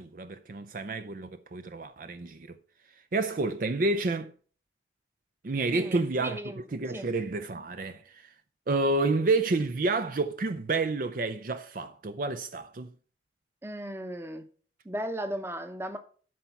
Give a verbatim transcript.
perché non sai mai quello che puoi trovare in giro. E ascolta, invece, mi hai detto il Mm, dimmi, viaggio che dimmi. ti Sì. piacerebbe fare. Eh, invece il viaggio più bello che hai già fatto, qual è stato? Mm, bella domanda, ma